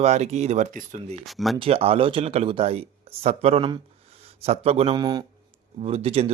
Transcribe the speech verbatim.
వారికి ఇది వర్తిస్తుంది. మంచి ఆలోచనలు కలుగుతాయి. సత్వగుణం సత్వగుణము వృద్ధి చెందు